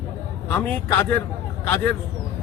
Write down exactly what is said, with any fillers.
আমি কাজের কাজের